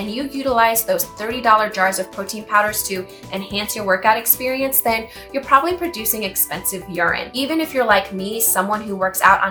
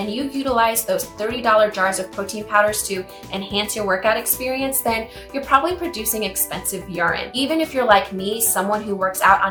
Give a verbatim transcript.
and you utilize those thirty dollar jars of protein powders to enhance your workout experience, then you're probably producing expensive urine. Even if you're like me, someone who works out on